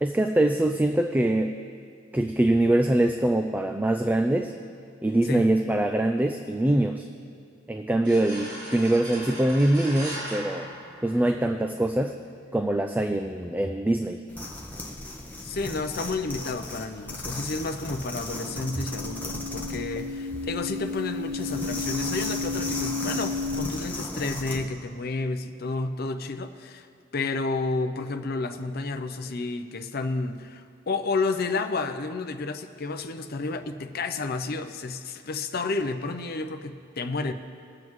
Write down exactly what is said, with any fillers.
Es que hasta eso siento que, que, que Universal es como para más grandes y Disney es Sí, para grandes y niños. En cambio, el Universal sí pueden ir niños, pero pues no hay tantas cosas como las hay en, en Disney. sí, no, está muy limitado para niños. O sea, sí es más como para adolescentes y adultos. Porque, te digo, sí te ponen muchas atracciones. Hay una que otra que dices, bueno, con tus lentes tres D, que te mueves y todo, todo chido. Pero, por ejemplo, las montañas rusas sí que están. O, o los del agua, de uno de Jurassic que va subiendo hasta arriba y te caes al vacío. Se- Pues está horrible. Por un niño yo creo que te mueren.